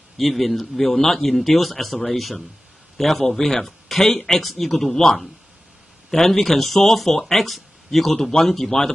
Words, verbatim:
it will, will not induce acceleration. Therefore, we have kx equal to one. Then we can solve for x equal to one divided